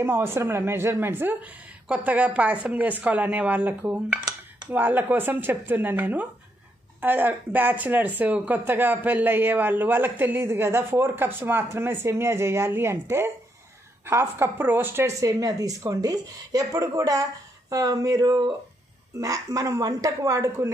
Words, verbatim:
ఏం అవసరం లేదు మెజర్మెంట్స్. కొత్తగా పాయసం చేసుకోవాలనే వాళ్ళకు వాళ్ళ కోసం చెప్తున్నా నేను. బ్యాచిలర్స్ కొత్తగా పెళ్ళయ్యే వాళ్ళు వాళ్ళకి తెలియదు కదా. ఫోర్ కప్స్ మాత్రమే సేమియా చేయాలి అంటే హాఫ్ కప్ రోస్టెడ్ సేమియా తీసుకోండి. ఎప్పుడు కూడా మీరు మనం వంటకు వాడుకునే